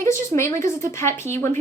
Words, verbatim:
think it's just mainly because it's a pet peeve when people